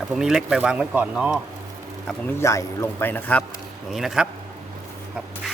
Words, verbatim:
พวกนี้เล็กไปวางไว้ก่อนเนาะพวกนี้ใหญ่ลงไปนะครับอย่างนี้นะครับครับ